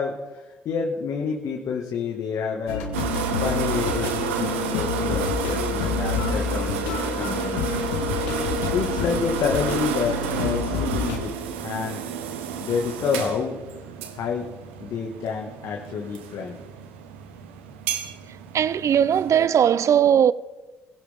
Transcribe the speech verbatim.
Here, many people say they have a funny relationship with character communication. It's like a thoroughly uh, and they discover how high they can actually climb. And you know, there's also